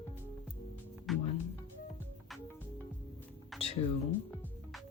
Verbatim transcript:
One, two,